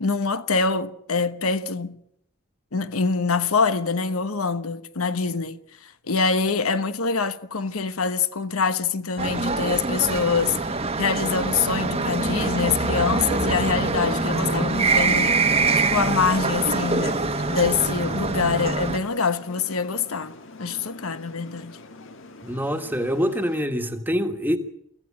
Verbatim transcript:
num hotel é, perto na em- na Flórida, né, em Orlando, tipo na Disney. E aí é muito legal, tipo, como que ele faz esse contraste assim também de ter as pessoas realizando o sonho de ir pra Disney, as crianças e a realidade que elas estavam vivendo, tipo, à margem assim desse lugar. É, é bem legal, acho que você ia gostar. Acho sua cara, na verdade. Nossa, eu botei na minha lista. Tem,